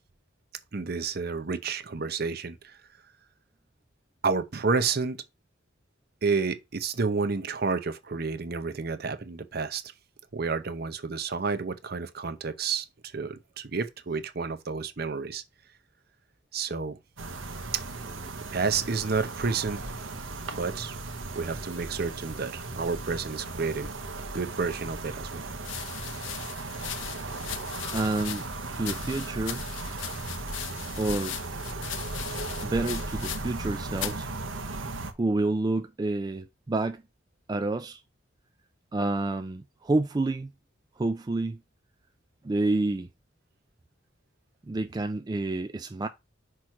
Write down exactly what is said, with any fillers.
in this uh, rich conversation. Our present, uh, it's the one in charge of creating everything that happened in the past. We are the ones who decide what kind of context to, to give to each one of those memories. So the past is not a prison, but we have to make certain that our present is creating a good version of it as well. And to the future, or better to the future selves, who will look uh, back at us. Um, hopefully, hopefully they they can uh, smile